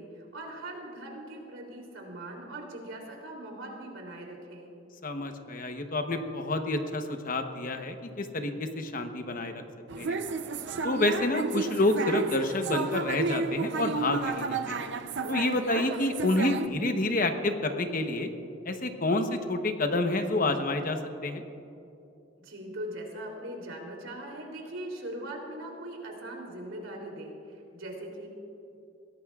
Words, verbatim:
और हर धर्म के प्रति सम्मान और जिज्ञासा का माहौल भी बनाए रखें। समझ गया। ये तो आपने बहुत ही अच्छा सुझाव दिया है कि किस तरीके से शांति बनाए रख सकते हैं। Versus तो वैसे Australia ना कुछ visiting लोग सिर्फ friends, दर्शक so बनकर over रह there, जाते हैं और kayo भाग नहीं leते। makakapag-anak sa तो ये friend बताइए nyo कि is a उन्हें friend. धीरे-धीरे एक्टिव करने के लिए ऐसे कौन से छोटे कदम हैं जो आज़माए जा सकते हैं? जी, तो जैसा आपने जानना चाहा है, देखिए शुरुआत में ना कोई आसान जिम्मेदारी दें, जैसे कि